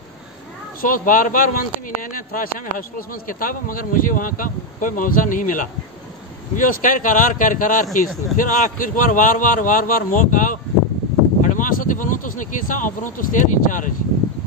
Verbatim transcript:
सो बार बार मानते इन्होंने तराशा में हॉस्पिटल मज किताब मगर मुझे वहाँ का कोई मुआवजा नहीं मिला। मुझे कर करार कर करार की फिर आखिर बार वार वार वार वार मौका आव अडमास तो बनूत किसा और बनूत तेर इंचार्ज